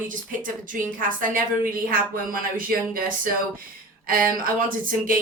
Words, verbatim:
We just picked up a Dreamcast. I never really had one when I was younger, so um, I wanted some games